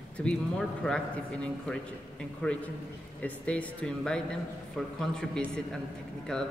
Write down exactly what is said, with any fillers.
to be more proactive in encouraging, encouraging states to invite them for country visit and technical